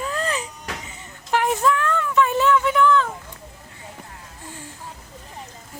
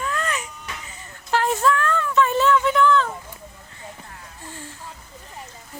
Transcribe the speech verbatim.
ไปซ้ำไปแล้วพี่น้องไป